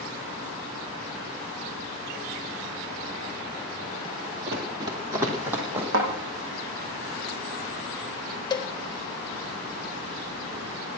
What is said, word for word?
(no speech)